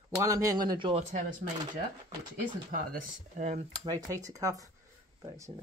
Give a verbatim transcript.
While I'm here, I'm going to draw a teres major, which isn't part of this um, rotator cuff, but it's in